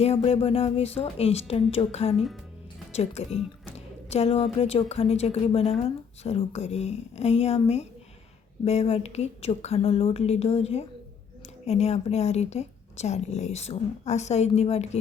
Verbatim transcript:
આપણે બનાવીશું ઇન્સ્ટન્ટ ચોખાની ચકરી। ચાલો આપણે ચોખાની ચકરી બનાવવાનું શરૂ કરીએ। અહીંયા મેં બે વાટકી ચોખાનો લોટ લીધો છે, એને આપણે આ રીતે ચાળી લઈશું। આ સાઈઝની વાટકી